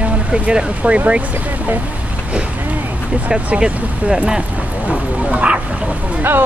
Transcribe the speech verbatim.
I wonder if we can get it before he breaks it. He's got to get to that net. Oh.